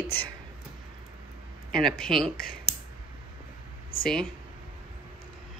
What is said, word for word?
and a pink. See?